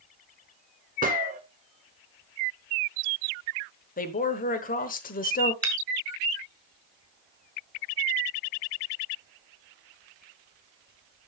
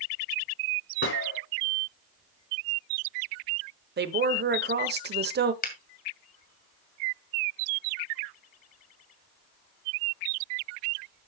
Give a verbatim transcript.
They bore her across to the stone.